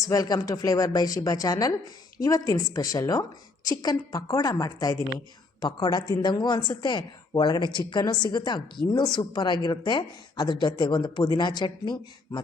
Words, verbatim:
Welcome to flavour by Shiba channel. ಇವತ್ತಿನ special chicken pakoda ಮಾಡ್ತಾಯಿದ್ದೀನಿ. ಪಕೋಡ ತಿಂದಂಗೂ ಅನಿಸುತ್ತೆ, ಒಳಗಡೆ ಚಿಕನ್ನು ಸಿಗುತ್ತೆ, ಇನ್ನೂ ಸೂಪರಾಗಿರುತ್ತೆ. ಅದ್ರ ಜೊತೆಗೆ ಒಂದು ಪುದೀನ ಚಟ್ನಿ ಮತ್ತು